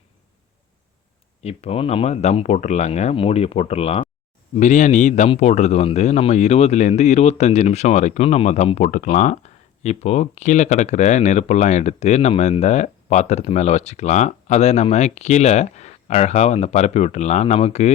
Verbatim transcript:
இப்போ நம்ம தம் போட்டுடலாங்க. மூடியை போட்டுடலாம். பிரியாணி தம் போடுறது வந்து நம்ம இருபதுலேருந்து இருபத்தஞ்சி நிமிஷம் வரைக்கும் நம்ம தம் போட்டுக்கலாம். இப்போது கீழே கிடக்கிற நெருப்பெல்லாம் எடுத்து நம்ம இந்த பாத்திரத்து மேலே வச்சுக்கலாம். அதை நம்ம கீழே அழகாக அந்த பரப்பி விட்டுடலாம். நமக்கு